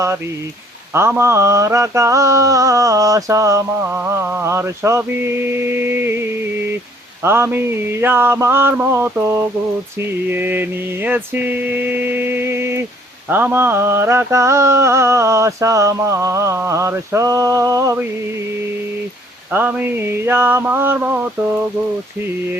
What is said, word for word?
আমার আকাশ আমার সবই, আমি আমার মতো গুছিয়ে নিয়েছি। আমার আকাশ আমার সবই, আমি আমার মতো গুছিয়ে